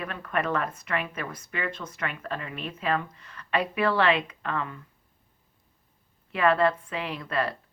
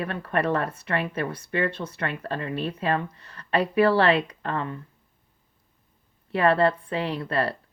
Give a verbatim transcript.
given quite a lot of strength. There was spiritual strength underneath him. I feel like, um, yeah, that's saying that